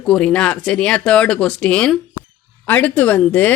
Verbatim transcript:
கூறினார். சரியா, third question. அடுத்து வந்து